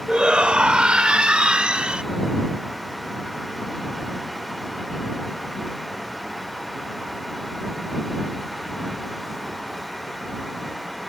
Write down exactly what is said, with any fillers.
(no speech)